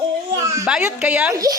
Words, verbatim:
Bayot ka yan?